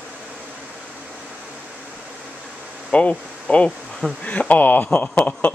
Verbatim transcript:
Oh, oh, oh.